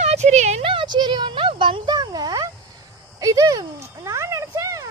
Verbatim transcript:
ஆச்சரியம் என்ன ஆச்சரியம்னா வந்தாங்க. இது நான் நினைச்சேன்